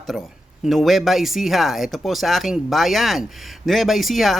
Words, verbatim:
Nueva Ecija, ito po sa aking bayan. Nueva Ecija,